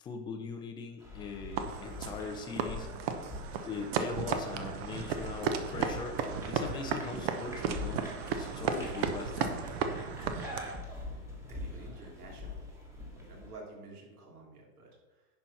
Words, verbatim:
football uniting uh, entire cities, the levels and national pressure. It's amazing how sports become such a big Anyway, international. I'm glad you mentioned Colombia, but